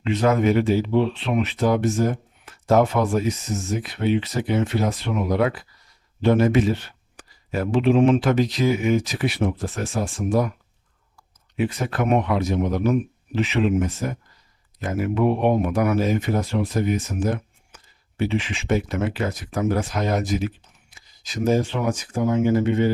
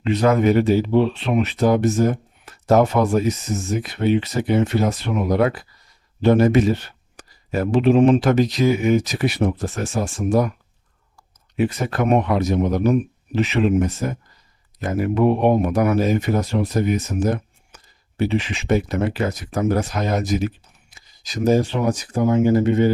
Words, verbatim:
güzel veri değil. Bu sonuçta bize daha fazla işsizlik ve yüksek enflasyon olarak dönebilir. Yani bu durumun tabii ki çıkış noktası esasında yüksek kamu harcamalarının düşürülmesi. Yani bu olmadan hani enflasyon seviyesinde bir düşüş beklemek gerçekten biraz hayalcilik. Şimdi en son açıklanan gene bir veri